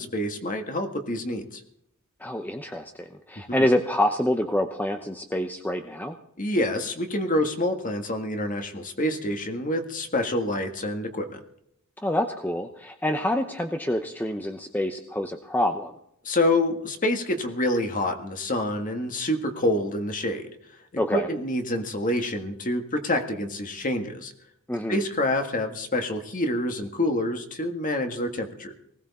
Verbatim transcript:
space might help with these needs. Oh, interesting. And is it possible to grow plants in space right now? Yes, we can grow small plants on the International Space Station with special lights and equipment. Oh, that's cool. And how do temperature extremes in space pose a problem? So, space gets really hot in the sun and super cold in the shade. Okay. Equipment needs insulation to protect against these changes. Hmm. Spacecraft have special heaters and coolers to manage their temperature.